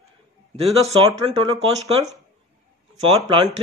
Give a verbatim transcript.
This is the short run total cost curve for plant three.